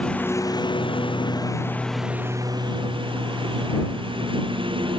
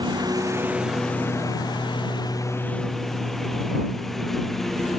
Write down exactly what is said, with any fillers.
(no speech)